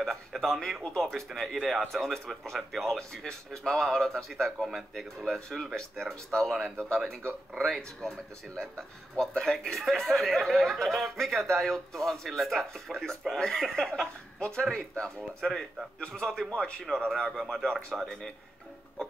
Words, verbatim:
Ja tää on niin utopistinen idea, että se onnistumisprosentti on alle yksi. Siis, siis mä vaan odotan sitä kommenttia, kun tulee Sylvester Stallonen tota, niinku rage-kommentti silleen, että what the heck is this? Mikä tää juttu on silleen, että... Mut se riittää mulle. Se riittää. Jos me saatiin Mike Shinoda reagoimaan Darkseideen, niin...